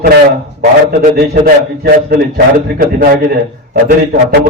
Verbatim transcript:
ಭಾರತದ ದೇಶದ ಇತಿಹಾಸದಲ್ಲಿ ಚಾರಿತ್ರಿಕ ದಿನ ಆಗಿದೆ. ಅದೇ ರೀತಿ ಹತ್ತೊಂಬತ್ತು